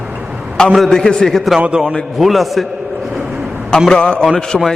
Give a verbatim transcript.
আমরা দেখেছি এক্ষেত্রে আমাদের অনেক ভুল আছে। আমরা অনেক সময়